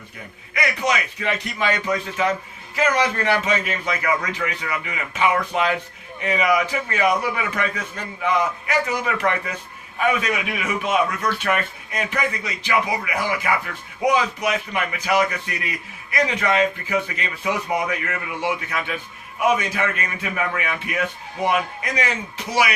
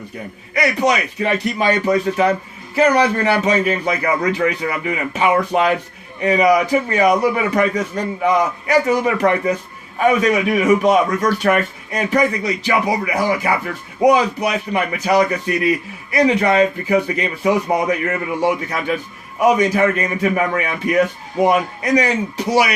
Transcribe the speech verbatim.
game. Eight plays. Can I keep my eight plays this time? Kind of reminds me when I'm playing games like uh, Ridge Racer. I'm doing them power slides. And uh, it took me a little bit of practice. And then uh, after a little bit of practice, I was able to do the hoopla, reverse tracks, and practically jump over to helicopters while I was blasting my Metallica C D in the drive because the game is so small that you're able to load the contents of the entire game into memory on P S one and then play